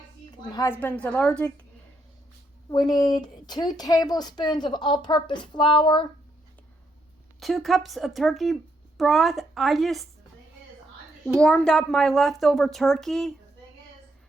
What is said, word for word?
My husband's allergic. We need two tablespoons of all-purpose flour, two cups of turkey broth. I just warmed up my leftover turkey.